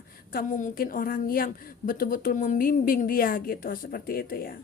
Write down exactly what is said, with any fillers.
Kamu mungkin orang yang betul-betul membimbing dia gitu, seperti itu ya.